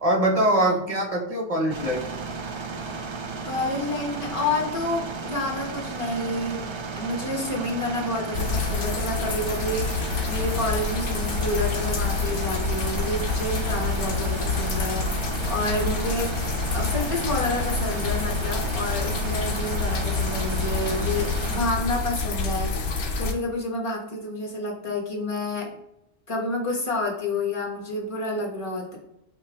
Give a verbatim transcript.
और बताओ और क्या करती हो कॉलेज लाइफ में? कॉलेज लाइफ में और तो ज़्यादा कुछ नहीं। मुझे स्विमिंग करना बहुत ज़्यादा पसंद है, तो मैं कभी कभी मेरे कॉलेज में स्विमिंग पूल है तो मैं वहाँ पे जाती हूँ। मुझे जिम जाना बहुत ज़्यादा पसंद है और मुझे फिटनेस बहुत ज़्यादा पसंद है, मतलब और उसमें जिम जाना पसंद है। मुझे मुझे भागना पसंद है। कभी कभी जब मैं भागती हूँ तो मुझे ऐसा लगता है कि मैं कभी मैं गुस्सा होती हूँ या मुझे बुरा लग रहा होता